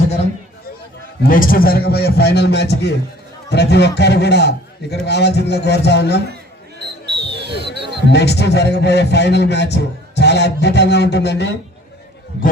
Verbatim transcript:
Next జరగబోయే final match కి ప్రతి ఒక్కరు కూడా ఇక్కడ రావాల్సిందిగా కోరుతా ఉన్నాం. నెక్స్ట్ జరగబోయే ఫైనల్ మ్యాచ్ చాలా అద్భుతంగా ఉంటుందండి.